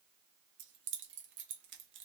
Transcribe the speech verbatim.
(no speech)